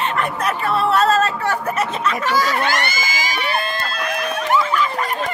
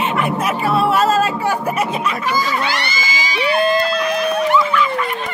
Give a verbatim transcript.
Actor, ¿cómo va a dar la cosa?